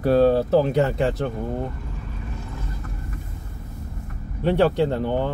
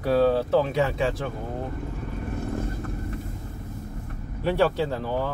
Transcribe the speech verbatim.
个当家家之后，人家见到我。